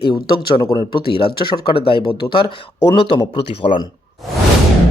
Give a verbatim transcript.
এই উদ্যোগ জনগণের প্রতি রাজ্য সরকারের দায়বদ্ধতার অন্যতম প্রতিফলন।